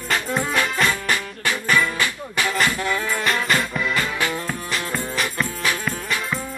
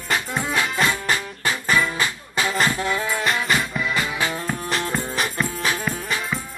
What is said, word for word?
(no speech)